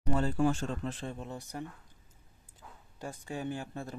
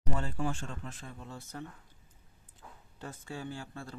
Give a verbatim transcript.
আসসালামু আলাইকুম, আশা করি আপনারা সবাই ভালো আছেন। তো আজকে আমি আপনাদের